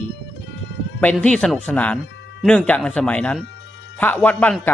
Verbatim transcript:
เป็นที่สนุกสนานเนื่องจากในสมัยนั้นพระวัดบ้านกา